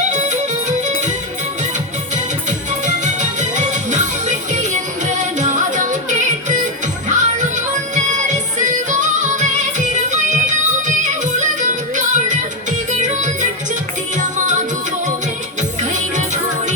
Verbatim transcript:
(no speech)